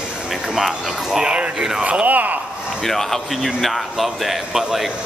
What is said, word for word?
I mean, come on, the claw. The you know, claw. You know, how can you not love that? But like,